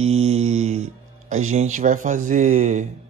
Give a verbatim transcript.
E a gente vai fazer